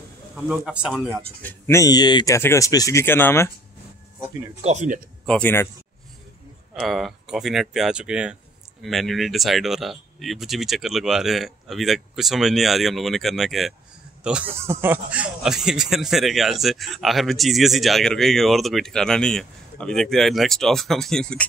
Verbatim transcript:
हम लोग F seven में आ चुके हैं। नहीं, ये कैफे का स्पेसिफिकली क्या नाम है? Coffee net. Coffee net coffee net coffee net पे आ चुके हैं। मेन्यू नहीं डिसाइड हो रहा, ये बच्चे भी चक्कर लगवा रहे हैं, अभी तक कुछ समझ नहीं आ रही हम लोगों ने करना क्या है। तो अभी फिर मेरे ख्याल से आखिर में चीज़ ऐसी जाके रुकेगी और तो कोई ठिकाना नहीं है। अभी देखते हैं नेक्स्ट स्टॉप हम इनके